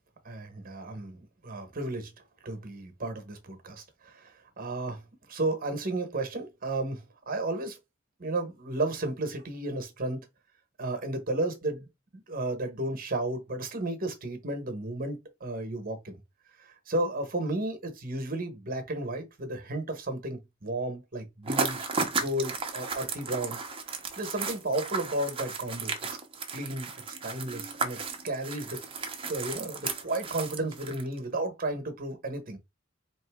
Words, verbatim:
and uh, I'm uh, privileged to be part of this podcast. Uh, so, answering your question, um, I always, you know, love simplicity and strength uh, in the colors that uh, that don't shout but still make a statement the moment uh, you walk in. So, uh, for me, it's usually black and white with a hint of something warm like beige, gold, or earthy brown. There's something powerful about that combo. It's clean, it's timeless, and it carries the uh, you know the quiet confidence within me without trying to prove anything.